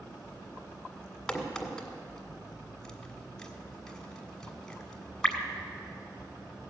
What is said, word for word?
(no speech)